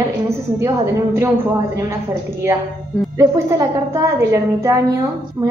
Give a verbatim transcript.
En ese sentido vas a tener un triunfo, vas a tener una fertilidad. Después está la carta del ermitaño, una